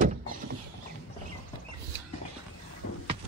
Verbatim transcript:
(no speech)